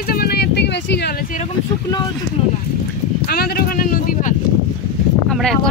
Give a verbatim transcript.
মানে এর থেকে বেশি জল আছে, এরকম শুকনো শুকনো না। আমাদের ওখানে নদী ভালো। আমরা